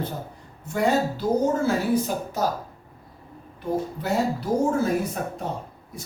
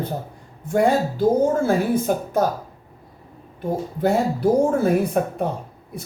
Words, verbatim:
वह दौड़ नहीं सकता, तो वह दौड़ नहीं सकता।